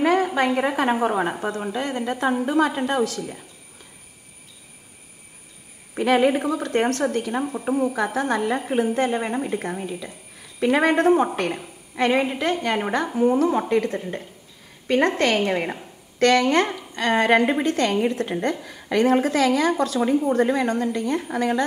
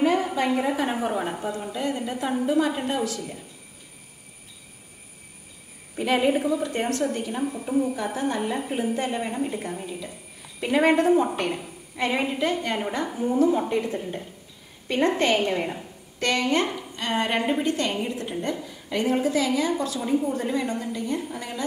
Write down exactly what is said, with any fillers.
പിന്നെ ഭയങ്കര കനം കുറവാണ്. അപ്പോൾ അതുകൊണ്ട് ഇതിൻ്റെ തണ്ട് മാറ്റേണ്ട ആവശ്യമില്ല. പിന്നെ ഇല എടുക്കുമ്പോൾ പ്രത്യേകം ശ്രദ്ധിക്കണം, ഒട്ടും മൂക്കാത്ത നല്ല കിളുന്ത ഇല വേണം എടുക്കാൻ വേണ്ടിയിട്ട്. പിന്നെ വേണ്ടത് മുട്ടയാണ്. അതിന് വേണ്ടിയിട്ട് ഞാനിവിടെ മൂന്ന് മുട്ട എടുത്തിട്ടുണ്ട്. പിന്നെ തേങ്ങ വേണം. തേങ്ങ രണ്ട് പിടി തേങ്ങ എടുത്തിട്ടുണ്ട്. അല്ലെങ്കിൽ നിങ്ങൾക്ക് തേങ്ങ കുറച്ചും കൂടി കൂടുതൽ വേണമെന്നുണ്ടെങ്കിൽ അത് നിങ്ങളുടെ